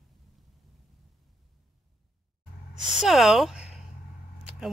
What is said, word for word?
So,